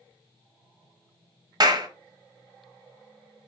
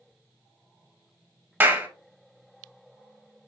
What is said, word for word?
(no speech)